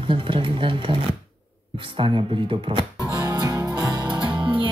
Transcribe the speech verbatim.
prezydentem. Wstania byli do pro...